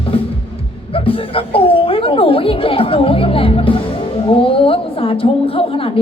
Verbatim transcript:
โอ้ยก็หนูอีกแหละหนูอีกแหละโอ้อุตส่าห์ชงเข้าขนาดนี้